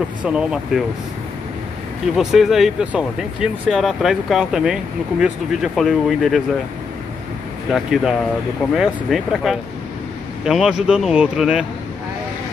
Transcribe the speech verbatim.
Profissional Matheus. E vocês aí, pessoal, tem que ir no Ceará atrás do carro também. No começo do vídeo eu falei o endereço da, daqui da, do comércio. Vem pra cá. É um ajudando o outro, né?